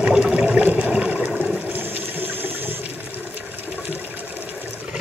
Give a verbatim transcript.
(no speech)